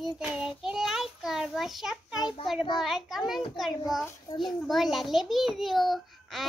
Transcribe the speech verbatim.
Like করব, subscribe করব আর comment করব। ভালো লাগলে ভিডিও